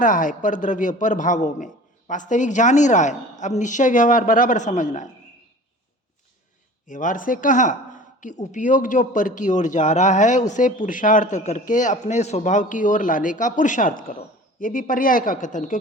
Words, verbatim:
रहा है पर द्रव्य पर भावों में, वास्तविक जान ही रहा है। अब निश्चय व्यवहार बराबर समझना है। व्यवहार से कहा कि उपयोग जो पर की ओर जा रहा है उसे पुरुषार्थ करके अपने स्वभाव की ओर लाने का पुरुषार्थ करो। ये भी पर्याय का कथन, क्योंकि